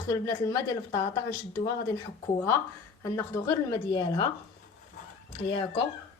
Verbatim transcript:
ناخذ البنات الماء ديال البطاطا غنشدوها غادي نحكوها، غناخذوا غير الماء ديالها ياكو